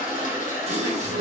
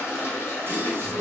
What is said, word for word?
(no speech)